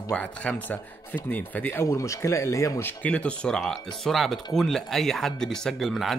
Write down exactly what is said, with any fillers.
واحد خمسة في اتنين. فدي اول مشكله اللي هي مشكله السرعه. السرعه بتكون لاي حد بيسجل من عند